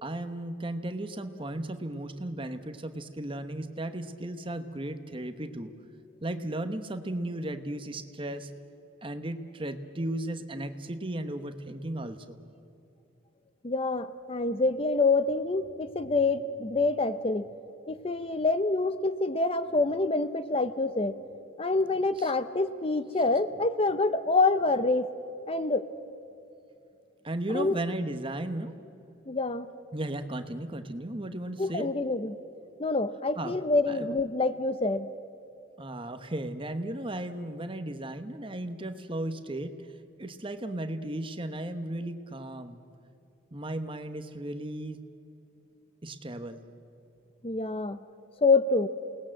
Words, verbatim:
I am, can tell you some points of emotional benefits of skill learning is that skills are great therapy too. Like learning something new reduces stress and it reduces anxiety and overthinking also. Yeah, anxiety and overthinking, it's a great, great actually. If we learn new skills, see, they have so many benefits, like you said. And when I practice speeches, I forgot all worries. And And you know, and when I design, no? yeah, Yeah, yeah, continue, continue. What you want to you say? continue. No, no, I feel Ah, very I, good, like you said. ah, okay. And you know, I when I design and I enter flow state, it's like a meditation. I am really calm. My mind is really stable. Yeah, so true.